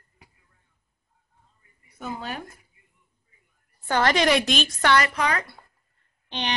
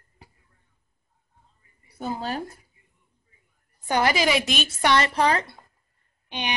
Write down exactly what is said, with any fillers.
Some length. So I did a deep side part.